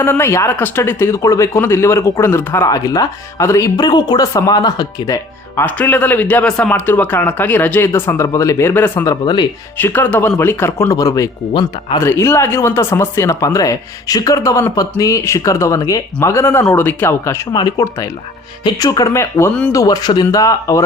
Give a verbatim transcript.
ನನ್ನ ಯಾರ ಕಸ್ಟಡಿ ತೆಗೆದುಕೊಳ್ಳಬೇಕು ಅನ್ನೋದು ಇಲ್ಲಿವರೆಗೂ ಕೂಡ ನಿರ್ಧಾರ ಆಗಿಲ್ಲ. ಆದರೆ ಇಬ್ಬರಿಗೂ ಕೂಡ ಸಮಾನ ಹಕ್ಕಿದೆ. ಆಸ್ಟ್ರೇಲಿಯಾದಲ್ಲಿ ವಿದ್ಯಾಭ್ಯಾಸ ಮಾಡ್ತಿರುವ ಕಾರಣಕ್ಕಾಗಿ ರಜೆ ಇದ್ದ ಸಂದರ್ಭದಲ್ಲಿ ಬೇರೆ ಬೇರೆ ಸಂದರ್ಭದಲ್ಲಿ ಶಿಖರ್ ಧವನ್ ಬಳಿ ಕರ್ಕೊಂಡು ಬರಬೇಕು ಅಂತ. ಆದರೆ ಇಲ್ಲಾಗಿರುವಂಥ ಸಮಸ್ಯೆ ಏನಪ್ಪ ಅಂದರೆ ಶಿಖರ್ ಧವನ್ ಪತ್ನಿ ಶಿಖರ್ ಧವನ್ಗೆ ಮಗನನ್ನು ನೋಡೋದಕ್ಕೆ ಅವಕಾಶ ಮಾಡಿಕೊಡ್ತಾ ಇಲ್ಲ. ಹೆಚ್ಚು ಕಡಿಮೆ ಒಂದು ವರ್ಷದಿಂದ ಅವರ